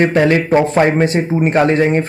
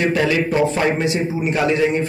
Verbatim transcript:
पहले top five में से टू निकाले जाएंगे,